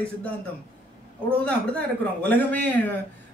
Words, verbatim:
சித்தாந்தம் அவ்வளவுதான், அப்படிதான் இருக்கிறோம். உலகமே